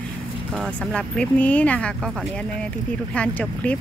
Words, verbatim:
ก็สำหรับคลิปนี้นะคะก็ขออนุญาตแม่ๆพี่ๆทุกท่านจบคลิป